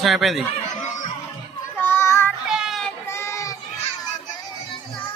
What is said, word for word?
Sampai